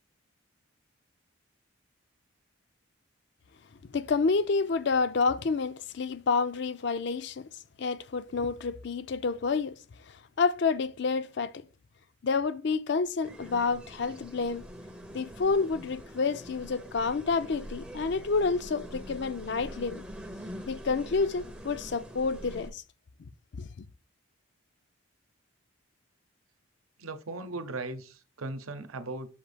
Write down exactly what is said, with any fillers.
The committee would uh, document sleep boundary violations, yet would note repeated overuse after declared fatigue. There would be concern about health blame. The phone would request user accountability and it would also recommend night limit. The conclusion would support the rest. The phone would raise concern about